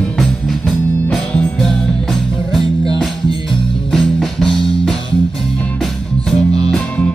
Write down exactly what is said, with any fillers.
(no speech)